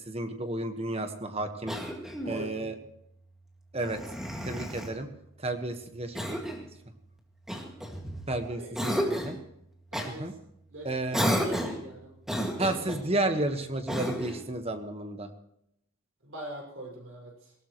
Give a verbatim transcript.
sizin gibi oyun dünyasına hakim. ee, evet, tebrik ederim. Terbiyesizleşme. Terbiyesizleşme. ee, ha, siz diğer yarışmacıları geçtiniz anlamında. Bayağı koydum, evet.